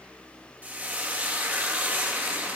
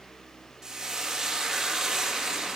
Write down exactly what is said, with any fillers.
(no speech)